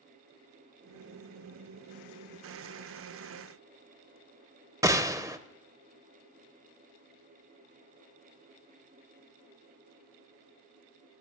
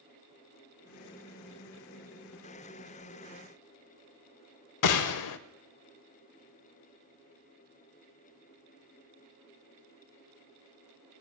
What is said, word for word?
(no speech)